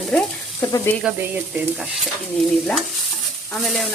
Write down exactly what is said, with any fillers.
ಅಂದರೆ ಸ್ವಲ್ಪ ಬೇಗ ಬೇಯುತ್ತೆ ಅಂತ ಅಷ್ಟೇ, ಇನ್ನೇನಿಲ್ಲ. ಆಮೇಲೆ